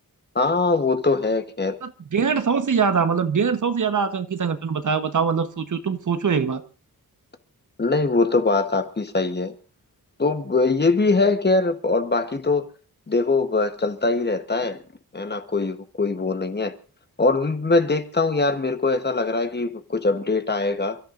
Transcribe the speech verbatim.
हाँ वो तो है खैर। तो डेढ़ सौ से ज्यादा, मतलब डेढ़ सौ से ज्यादा आतंकी संगठन बताया, बताओ, मतलब सोचो, तुम सोचो एक बार। नहीं वो तो बात आपकी सही है। तो ये भी है खैर, और बाकी तो देखो ब- चलता ही रहता है है ना, कोई कोई वो नहीं है। और मैं देखता हूँ यार, मेरे को ऐसा लग रहा है कि कुछ अपडेट आएगा